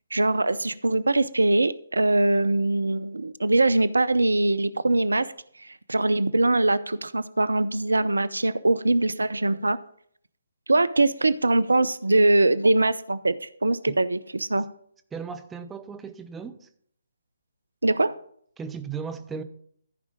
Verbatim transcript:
Genre, si je pouvais pas respirer, euh, déjà, j'aimais pas les, les premiers masques, genre les blancs, là, tout transparent, bizarre, matière horrible, ça, j'aime pas. Toi, qu'est-ce que t'en penses de, des masques, en fait? Comment est-ce que t'as vécu ça? Quel masque t'aimes pas, toi? Quel type de masque? De quoi? Quel type de masque t'aimes?